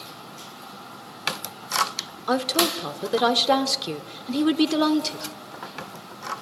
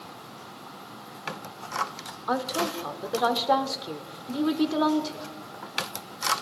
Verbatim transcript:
I've told Papa that I should ask you, and he would be delighted.